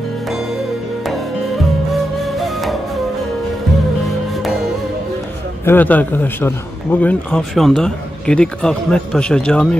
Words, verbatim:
Evet arkadaşlar, bugün Afyon'da Gedik Ahmet Paşa Camii